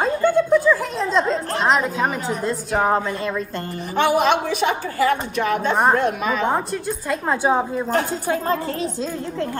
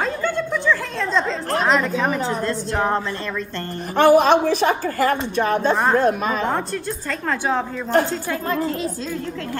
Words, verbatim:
Oh, you got to put your hand up. I'm tired of coming to this job and everything. Oh, I wish I could have a job. That's well, really mine. Well, why don't you just take my job here? Why don't you take my keys here? You can have